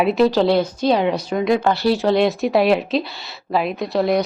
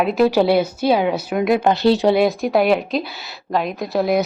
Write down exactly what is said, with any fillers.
গাড়িতেও চলে এসেছি আর রেস্টুরেন্টের পাশেই চলে এসেছি, তাই আর কি গাড়িতে চলে